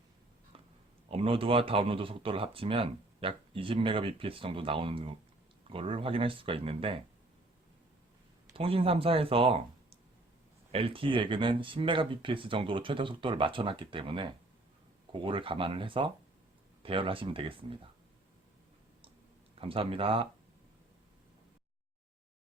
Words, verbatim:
업로드와 다운로드 속도를 합치면 약 이십 메가비피에스 정도 나오는 거를 확인할 수가 있는데, 통신 삼 사에서 엘티이 에그는 십 메가비피에스 정도로 최대 속도를 맞춰놨기 때문에 그거를 감안을 해서 대여를 하시면 되겠습니다. 감사합니다.